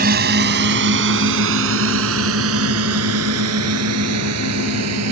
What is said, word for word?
(no speech)